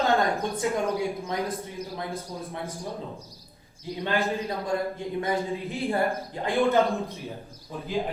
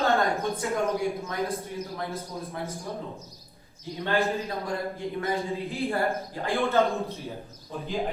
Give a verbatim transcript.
खुद से करोगे तो माइनस थ्री तो minus four is minus twelve, no, ये इमेजिनरी नंबर है, ये इमेजिनरी ही है, ये आयोटा रूट थ्री है और ये